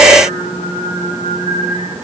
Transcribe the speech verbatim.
(no speech)